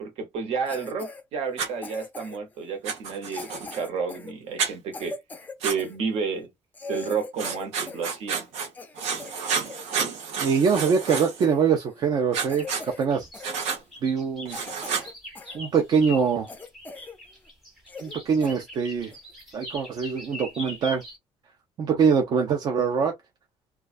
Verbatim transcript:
porque pues ya el rock ya ahorita ya está muerto, ya casi nadie escucha rock, ni hay gente que, que vive del rock como antes lo hacía. Y yo no sabía que el rock tiene varios subgéneros, ¿eh? Apenas vi un, un pequeño, un pequeño, este, hay como se dice, un documental, un pequeño documental sobre el rock,